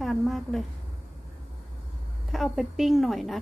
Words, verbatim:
ทานมากเลยถ้าเอาไปปิ้งหน่อยนะ